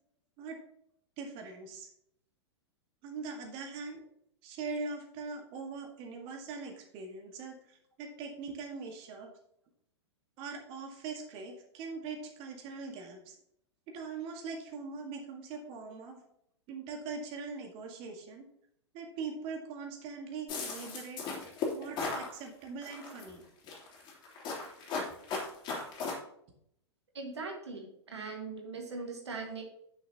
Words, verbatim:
or difference. On the other hand, shared laughter over universal experiences like technical mishaps or office quakes can bridge cultural gaps. It almost like humor becomes a form of intercultural negotiation where people constantly calibrate what's acceptable and funny. Exactly, and misunderstanding